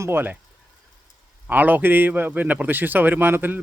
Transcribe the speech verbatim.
പോലെ ആളോഹരി പിന്നെ പ്രതിഷ്ഠിത വരുമാനത്തിൽ